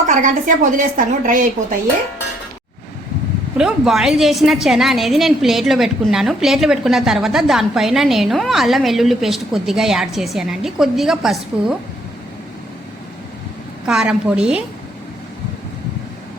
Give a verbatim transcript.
ఒక అరగంట సేపు వదిలేస్తాను, డ్రై అయిపోతాయి. ఇప్పుడు బాయిల్ చేసిన చెనా అనేది నేను ప్లేట్లో పెట్టుకున్నాను. ప్లేట్లో పెట్టుకున్న తర్వాత దానిపైన నేను అల్లం వెల్లుల్లి పేస్ట్ కొద్దిగా యాడ్ చేశానండి. కొద్దిగా పసుపు, కారం పొడి,